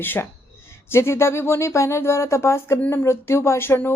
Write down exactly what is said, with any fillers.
છે, જેથી તબીબોની પેનલ દ્વારા તપાસ કરીને મૃત્યુ પાછળનું